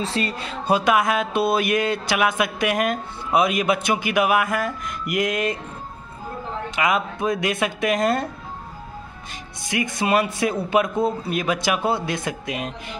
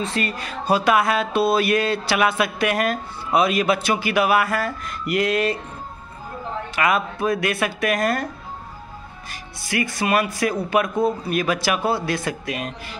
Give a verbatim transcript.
उसी होता है तो ये चला सकते हैं। और ये बच्चों की दवा है, ये आप दे सकते हैं, सिक्स मंथ से ऊपर को ये बच्चा को दे सकते हैं।